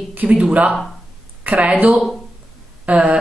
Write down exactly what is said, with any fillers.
che vi dura, credo, eh,